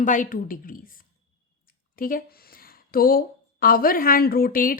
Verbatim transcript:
by two degrees. ठीक है, तो our hand rotates